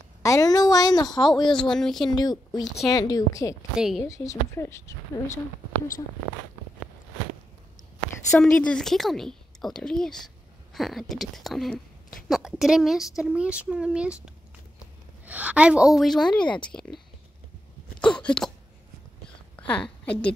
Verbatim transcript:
I don't know why in the Hot Wheels one we can do we can't do kick. There he is. He's in first. There we saw. There we saw. Somebody did the kick on me. Oh, there he is. Huh, I did the kick on him. No, did I miss? Did I miss? No, I missed. I've always wanted that skin. Go, let's go. Huh, I did.